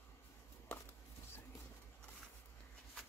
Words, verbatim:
Let's see.